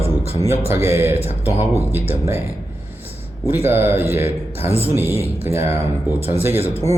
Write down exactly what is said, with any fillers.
아주 강력하게 작동하고 있기 때문에 우리가 이제 단순히 그냥 뭐 전 세계에서 통용